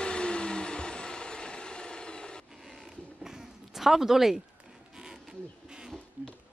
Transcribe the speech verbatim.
差不多嘞。